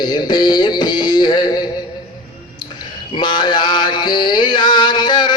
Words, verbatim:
देती है माया के आकर